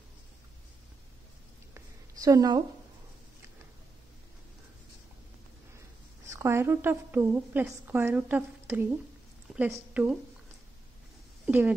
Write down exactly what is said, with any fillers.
So now square root of two plus square root of three plus two divided